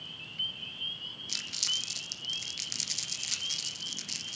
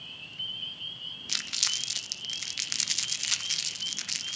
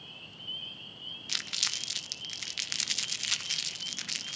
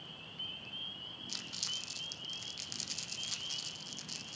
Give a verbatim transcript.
(no speech)